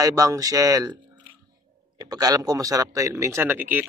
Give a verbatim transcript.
ibang shell. E, pagka alam ko masarap to yun. Minsan nakikita